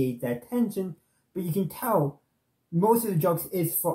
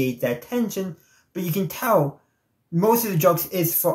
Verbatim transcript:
that tension, but you can tell most of the jokes is for